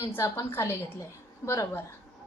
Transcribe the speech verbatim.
Inch आपण खाली घेतले. बरोबर.